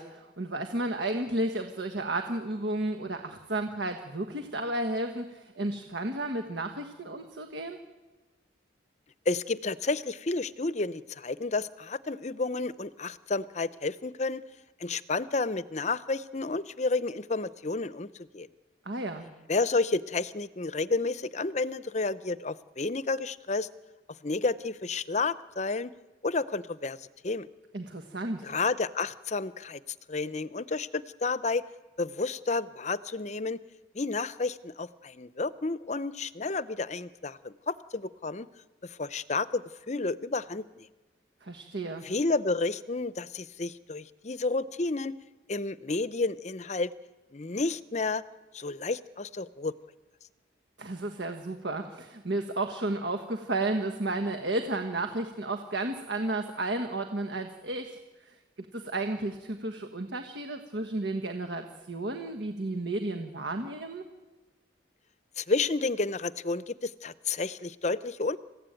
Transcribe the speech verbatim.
Und weiß man eigentlich, ob solche Atemübungen oder Achtsamkeit wirklich dabei helfen, entspannter mit Nachrichten umzugehen? Es gibt tatsächlich viele Studien, die zeigen, dass Atemübungen und Achtsamkeit helfen können, entspannter mit Nachrichten und schwierigen Informationen umzugehen. Ah ja. Wer solche Techniken regelmäßig anwendet, reagiert oft weniger gestresst auf negative Schlagzeilen oder kontroverse Themen. Interessant. Gerade Achtsamkeitstraining unterstützt dabei, bewusster wahrzunehmen, wie Nachrichten auf einen wirken und schneller wieder einen klaren Kopf zu bekommen, bevor starke Gefühle überhand nehmen. Verstehe. Viele berichten, dass sie sich durch diese Routinen im Medieninhalt nicht mehr so leicht aus der Ruhe bringen lassen. Das ist ja super. Mir ist auch schon aufgefallen, dass meine Eltern Nachrichten oft ganz anders einordnen als ich. Gibt es eigentlich typische Unterschiede zwischen den Generationen, wie die Medien wahrnehmen? Zwischen den Generationen gibt es tatsächlich deutliche Unterschiede.